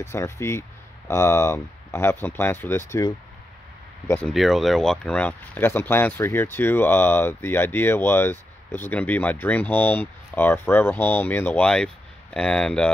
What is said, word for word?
six hundred feet. Um, I have some plans for this too. Got some deer over there walking around. I got some plans for here too. Uh, the idea was this was going to be my dream home, our forever home, me and the wife. And uh,